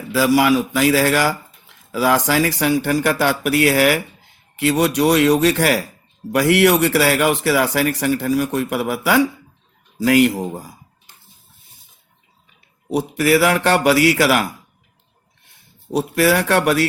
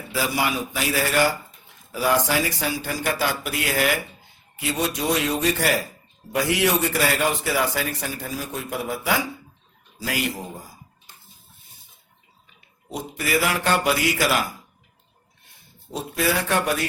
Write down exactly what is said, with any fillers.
द्रव्यमान उतना ही रहेगा। रासायनिक संगठन का तात्पर्य है कि वो जो यौगिक है वही यौगिक रहेगा, उसके रासायनिक संगठन में कोई परिवर्तन नहीं होगा। उत्प्रेरण का वर्गीकरण, उत्प्रेरण का वर्गीकरण